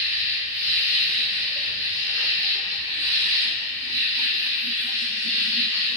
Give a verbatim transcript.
(no speech)